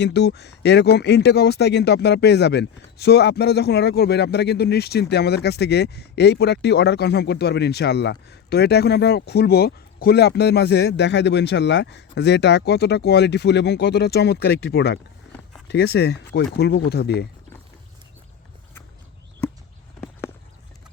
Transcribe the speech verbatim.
কিন্তু এরকম ইনটেক অবস্থায় কিন্তু আপনারা পেয়ে যাবেন। সো আপনারা যখন অর্ডার করবেন আপনারা কিন্তু নিশ্চিন্তে আমাদের কাছ থেকে এই প্রোডাক্টটি অর্ডার কনফার্ম করতে পারবেন ইনশাআল্লাহ। তো এটা এখন আমরা খুলবো, খুলে আপনাদের মাঝে দেখাই দেবো ইনশাআল্লাহ যে এটা কতটা কোয়ালিটিফুল এবং কতটা চমৎকার একটি প্রোডাক্ট। ঠিক আছে, কই খুলবো কোথা দিয়ে?